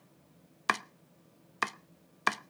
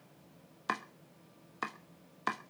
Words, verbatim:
(no speech)